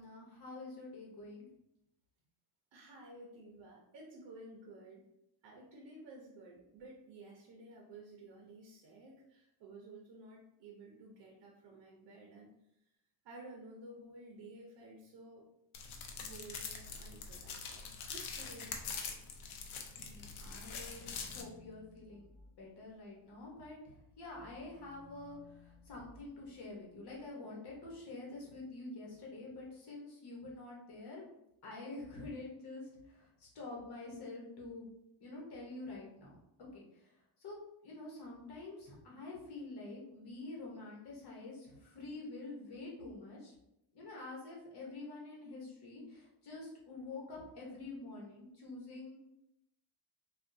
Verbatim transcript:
Uh, how is your day going? Hi, Diva. It's going good. Uh, today was good, but yesterday I was really sick. I was also not able to get up from my bed, and I don't know, the whole day felt so lazy and unproductive. Just feeling sick. I hope you are feeling better right now. But yeah, I have uh, something to share with you. Like, I wanted to share this with you yesterday, but since you were not there, I couldn't just stop myself to, you know, tell you right now. Okay. So, you know, sometimes I feel like we romanticize free will way too much. You know, as if everyone in history just woke up every morning choosing